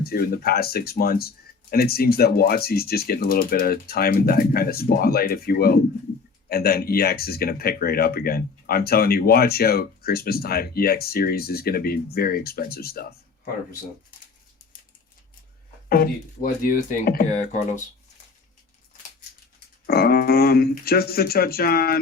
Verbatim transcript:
to in the past six months. And it seems that Watsy's just getting a little bit of time in that kind of spotlight, if you will. And then E X is going to pick right up again. I'm telling you, watch out. Christmas time, E X series is going to be very expensive stuff. one hundred percent. What do you, what do you think, uh, Carlos? Um, just to touch on